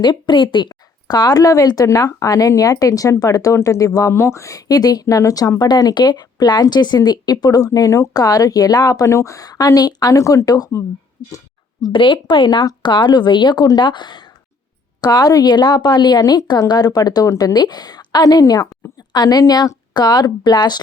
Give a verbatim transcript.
ప్రీతి. కారులో వెళ్తున్న అనన్య టెన్షన్ పడుతూ ఉంటుంది. వామ్మో, ఇది నన్ను చంపడానికే ప్లాన్ చేసింది, ఇప్పుడు నేను కారు ఎలా ఆపను అని అనుకుంటూ బ్రేక్ పైన కాలు వేయకుండా కారు ఎలా ఆపాలి అని కంగారు పడుతూ ఉంటుంది అనన్య. Ananya car blast